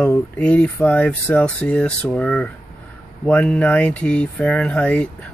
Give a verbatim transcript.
eighty-five Celsius or one ninety Fahrenheit.